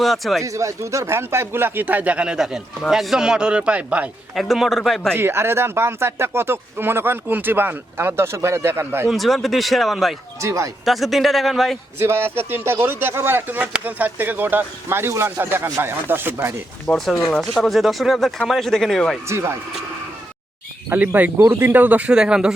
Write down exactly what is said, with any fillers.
আচ্ছা ভাই জি ভাই দুধের ভ্যান পাইপগুলা কি তাই দেখেন দেখেন একদম মোটরের পাইপ ভাই একদম মোটর পাইপ ভাই জি আরে দেন বান চারটা কত মনে করেন কুঞ্চি বান আমার দর্শক ভাইরা দেখান ভাই কুঞ্চি বান পৃথিবীর সেরা বান ভাই জি ভাই তো আজকে তিনটা দেখান ভাই জি ভাই আজকে তিনটা গরু দেখাবো আর একটা পিছন সাইড থেকে গোটা মারি উলানটা দেখান ভাই আমার দর্শক ভাইরে বর্ষা উলান আছে তারপর যে দর্শক আপনাদের খামারে এসে দেখে নেবে ভাই জি ভাই আলিফ ভাই গরু তিনটা তো দর্শক দেখালাম